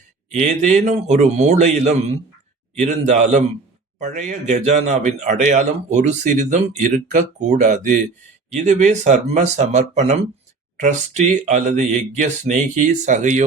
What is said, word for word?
ஏதேனும் ஒரு மூலையிலும் இருந்தாலும் பழைய கஜானாவின் அடையாளம் ஒரு சிறிதும் இருக்கக்கூடாது. இதுவே சர்ம சமர்ப்பணம், ட்ரஸ்டி அல்லது யக்ஞ ஸ்நேகி சகயோ